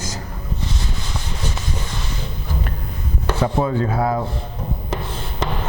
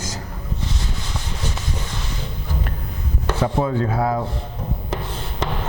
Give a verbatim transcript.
Suppose you have